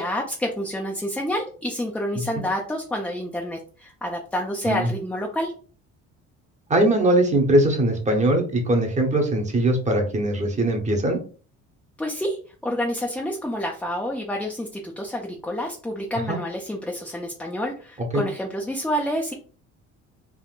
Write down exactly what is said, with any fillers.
apps que funcionan sin señal y sincronizan datos cuando hay internet, adaptándose al Mm. ritmo local. ¿Hay manuales impresos en español y con ejemplos sencillos para quienes recién empiezan? Pues sí, organizaciones como la FAO y varios institutos agrícolas publican Ajá, manuales impresos en español, ok. con ejemplos visuales y